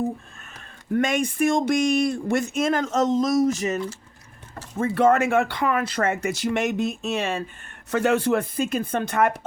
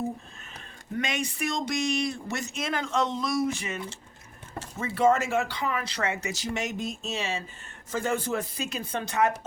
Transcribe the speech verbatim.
may still be within an illusion regarding a contract that you may be in, for those who are seeking some type